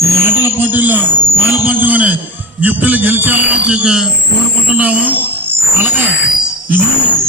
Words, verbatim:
ఈ ఆటల పోటీల్లో పాలు పంచుకొని గిఫ్టులు గెలిచేవాళ్ళని కోరుకుంటున్నాము. అలాగే ఇది